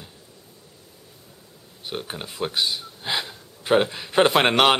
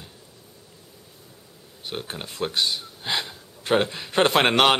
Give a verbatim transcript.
So it kind of flicks. try to try to find a non